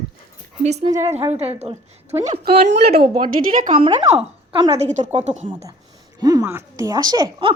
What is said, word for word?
বিষ্ণু জায়গায় ঝাড়ুটা তোর তোর না কান মুলে দেবো বডিটিরে কামড়া না কামড়া দেখি তোর কত ক্ষমতা হুম মারতে আসে ও